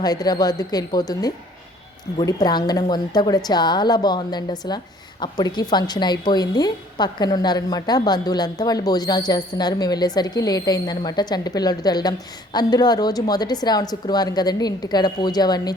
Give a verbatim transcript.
హైదరాబాద్కి వెళ్ళిపోతుంది. గుడి ప్రాంగణం అంతా కూడా చాలా బాగుందండి. అసలు అప్పటికి ఫంక్షన్ అయిపోయింది. పక్కన ఉన్నారనమాట బంధువులంతా, వాళ్ళు భోజనాలు చేస్తున్నారు. మేము వెళ్ళేసరికి లేట్ అయిందనమాట, చంటి పిల్లలతో వెళ్ళడం. అందులో ఆ రోజు మొదటి శ్రావణ శుక్రవారం కదండి, ఇంటికాడ పూజ అవన్నీ